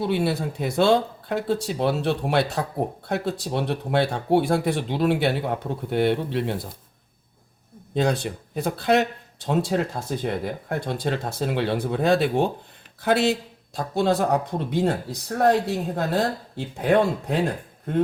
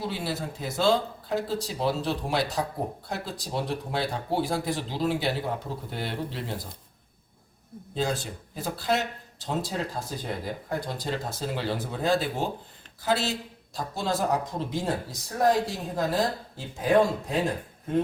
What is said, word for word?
있는 상태에서 칼끝이 먼저 도마에 닿고 칼끝이 먼저 도마에 닿고 이 상태에서 누르는 게 아니고 앞으로 그대로 밀면서 이해가시죠? 그래서 칼 전체를 다 쓰셔야 돼요. 칼 전체를 다 쓰는 걸 연습을 해야 되고 칼이 닿고 나서 앞으로 미는 이 슬라이딩 해가는 이 배연 배는